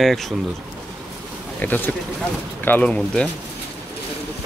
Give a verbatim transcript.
অনেক সুন্দর। এটা হচ্ছে কালোর মধ্যে।